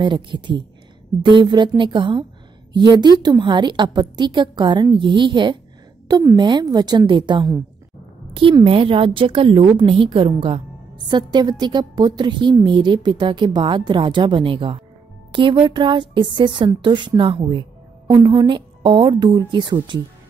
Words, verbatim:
रखी थी। देवव्रत ने कहा, यदि तुम्हारी आपत्ति का कारण यही है तो मैं वचन देता हूँ कि मैं राज्य का लोभ नहीं करूँगा। सत्यवती का पुत्र ही मेरे पिता के बाद राजा बनेगा। केवटराज इससे संतुष्ट न हुए। उन्होंने और दूर की सोची